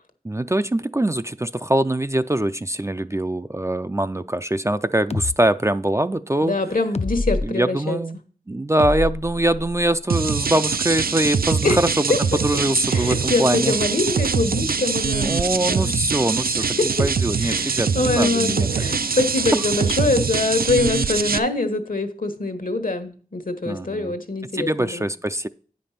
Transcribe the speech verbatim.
Ну, это очень прикольно звучит, потому что в холодном виде я тоже очень сильно любил, э, манную кашу. Если она такая густая прям была бы, то Да, прям в десерт я превращается. думаю, да, я б ду я думаю, я с тво с бабушкой твоей поз хорошо бы так подружился бы в этом плане. Кефирем, малиной, клубничка, можно. О, ну всё, ну всё, так не пойдет. Нет, ребят, не Ой, надо ну, меня так. спасибо тебе большое за твои воспоминания, за твои вкусные блюда, за твою историю. Ага. Очень И тебе интересно было. большое спасибо.